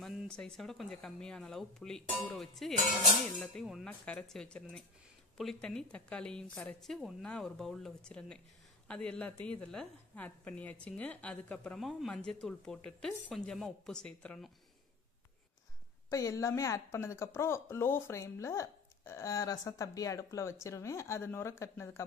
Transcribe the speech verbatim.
Lemon சைஸை விட கொஞ்சம் கம்மியான அளவு புளி ஊற வச்சு ஏற்கனவே எல்லாத்தையும் ஒன்றா கரைச்சி வச்சுருந்தேன். புளி தண்ணி தக்காளியும் கரைச்சி ஒன்றா ஒரு பவுலில் வச்சுருந்தேன். அது எல்லாத்தையும் இதில் ஆட் பண்ணியாச்சுங்க. அதுக்கப்புறமா மஞ்சத்தூள் போட்டுட்டு கொஞ்சமாக உப்பு சேர்த்துறணும். இப்போ எல்லாமே ஆட் பண்ணதுக்கப்புறம் லோ ஃப்ளேமில் ரசத்தை அப்படியே அடுப்பில் வச்சுருவேன். அது நுர கட்டினதுக்கப்புறம்